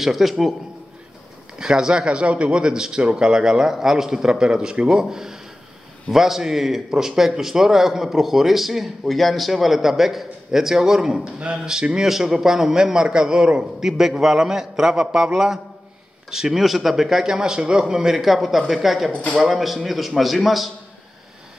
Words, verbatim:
Σε αυτές που χαζά χαζά ούτε εγώ δεν τις ξέρω καλά καλά, άλλος τετραπέρα τους κι εγώ. Βάσει προσπέκτους τώρα έχουμε προχωρήσει. Ο Γιάννης έβαλε τα μπεκ, έτσι αγόρι μου. Ναι, ναι. Σημείωσε εδώ πάνω με μαρκαδόρο τι μπεκ βάλαμε, τράβα παύλα. Σημείωσε τα μπεκάκια μας. Εδώ έχουμε μερικά από τα μπεκάκια που κουβαλάμε συνήθως μαζί μας.